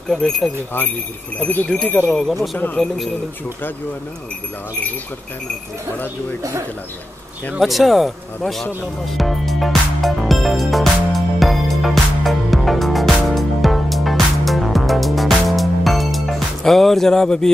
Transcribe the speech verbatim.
क्या बेचता है? हाँ जी बिल्कुल। अभी तो ड्यूटी कर रहा होगा ना उसमें, ट्रेनिंग ट्रेनिंग। छोटा जो है ना बिलाल वो करता है ना, तो बड़ा जो है इटली चला गया। अच्छा माशाल्लाह माशाल्लाह। और जनाब अभी